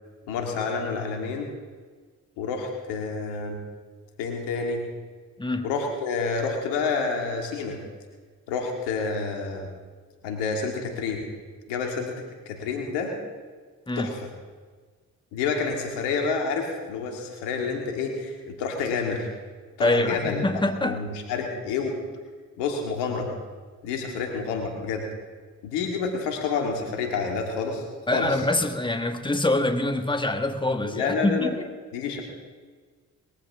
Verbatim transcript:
مرسى علم والعلمين. ورحت آه، فين تاني؟ امم. ورحت آه، رحت بقى سينا. رحت آه، عند سانت كاترين. جبل سانت كاترين ده امم. تحفة. دي بقى كانت سفرية بقى، عارف اللي هو السفرية اللي انت ايه، انت رحت تغامر، طالع ايوه. جبل بقى ومش عارف ايه و... بص، مغامرة. دي سفرية مغامرة بجد. دي دي ما تنفعش طبعا من سفرية عائلات خالص انا خالص. بحس يعني، انا كنت لسه اقول لك دي ما تنفعش عائلات خالص لا لا لا يعني. لا، دي شباب.